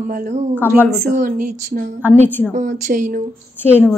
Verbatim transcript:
కమ్మలు అన్ని ఇచ్చిన అన్ని ఇచ్చిన చైను చైను